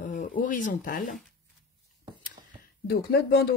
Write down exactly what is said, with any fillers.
euh, horizontale. Donc notre bandeau